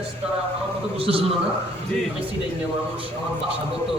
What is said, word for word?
তারা আমার কথা বুঝতেছিল না, আমি সিলেটের মানুষ, আমার ভাষাগত